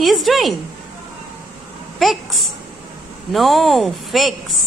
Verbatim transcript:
he is doing? Fix. No, fix.